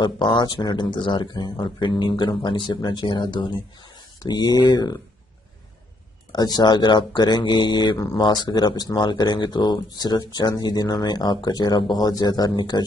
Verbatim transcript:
और पाँच मिनट इंतज़ार करें और फिर नीम गर्म पानी से अपना चेहरा धो लें। तो ये अच्छा अगर आप करेंगे, ये मास्क अगर आप इस्तेमाल करेंगे तो सिर्फ चंद ही दिनों में आपका चेहरा बहुत ज़्यादा निखर